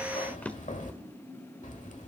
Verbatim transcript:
(no speech)